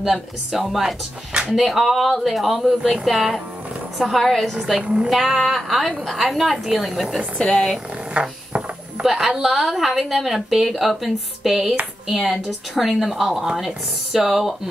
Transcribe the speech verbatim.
them so much, and they all they all move like that. Sahara is just like, nah, I'm I'm not dealing with this today. But I love having them in a big open space and just turning them all on. It's so